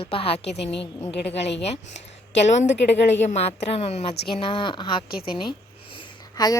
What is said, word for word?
ಸ್ವಲ್ಪ ಹಾಕಿದ್ದೀನಿ ಗಿಡಗಳಿಗೆ. ಕೆಲವೊಂದು ಗಿಡಗಳಿಗೆ ಮಾತ್ರ ನಾನು ಮಜ್ಜಿಗೆನ ಹಾಕಿದ್ದೀನಿ. ಹಾಗೆ